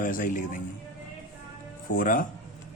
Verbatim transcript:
ऐसा ही लिख देंगे, फोरा